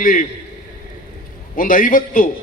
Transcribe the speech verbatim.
ಒಂದು ಐವತ್ತು